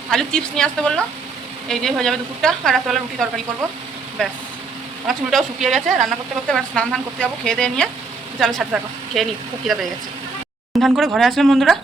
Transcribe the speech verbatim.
আলু চিপস নিয়ে আসতে বললো। এই দিয়ে হয়ে যাবে দুপুরটা, আর রাত্রেবেলা রুটি তরকারি করবো। ব্যাস, আমার চুলটাও শুকিয়ে গেছে, রান্না করতে করতে এবার স্নান ধান করতে যাবো। খেয়ে দিয়ে নিয়ে চলো সাথে থাকো, খেয়ে নিই, খুব খিদা পেয়ে গেছে। স্নান ধান করে ঘরে আসলাম বন্ধুরা।